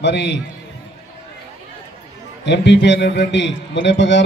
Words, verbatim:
మరి ఎంపీపీ అయినటువంటి మునేప గారు